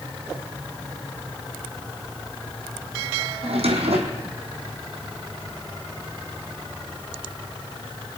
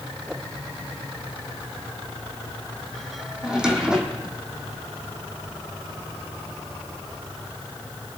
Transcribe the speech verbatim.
(no speech)